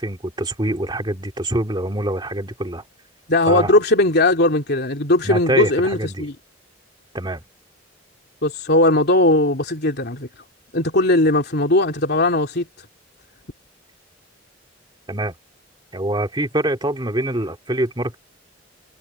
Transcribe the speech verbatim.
والتسويق والحاجات دي، تسويق بالعمولة والحاجات دي كلها. ده هو دروب شيبنج اكبر من كده، يعني الدروب شيبنج فهتلاقي في جزء منه الحاجات دي. تسويق. تمام. بص هو الموضوع بسيط جدا على فكره، انت كل اللي في الموضوع انت بتبقى عباره عن وسيط. تمام. هو في فرق طب ما بين الافيليت ماركت